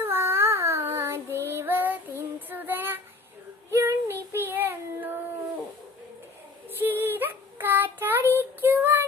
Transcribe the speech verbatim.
ദേവതിൻ സുതന